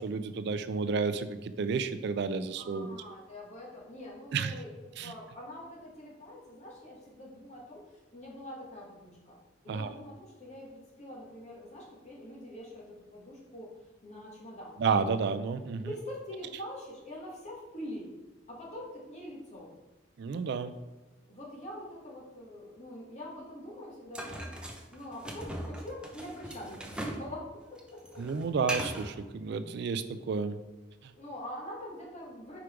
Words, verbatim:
Люди туда еще умудряются какие-то вещи и так далее засовывать. А, ты об этом. Не, ну мы а, она вот эта телепается, знаешь, я всегда думаю о том, у меня была такая подушка, и я Ага. думаю о том, что я ее прицепила, например, знаешь, как ве люди вешают эту подушку на чемодан. Да, да-да, ну, мгм. Представь, ты ее тащишь, и она вся в пыли, а потом ты к ней лицом. Ну да. Вот я вот это вот, э, ну, я об этом думаю всегда, думаю, ну, а потом захочу, я к ней обращаюсь. Ну да, слушай, как бы это есть такое. Ну, а она там где-то в рэке